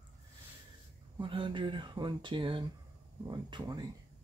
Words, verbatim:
one hundred, one ten, one twenty.